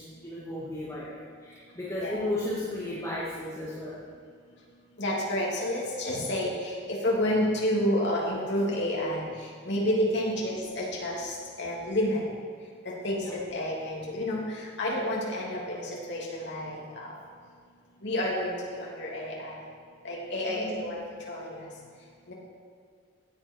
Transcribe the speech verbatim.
even go haywire because Yeah. emotions create biases as well. That's correct. So let's just say if we're going to uh, improve A I, maybe they can just adjust and limit the things that A I can do. You know, I don't want to end up in a situation like uh, we are going to be under A I. Like A I is the one controlling us.